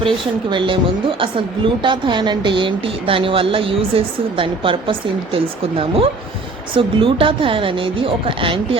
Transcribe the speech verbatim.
ఆపరేషన్కి వెళ్ళే ముందు అసలు గ్లూటాథయాన్ అంటే ఏంటి, దానివల్ల యూజెస్, దాని పర్పస్ ఏంటి తెలుసుకుందాము. సో గ్లూటాథయాన్ అనేది ఒక యాంటీ